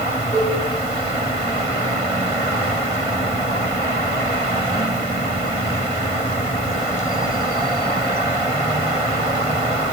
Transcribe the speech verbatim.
(no speech)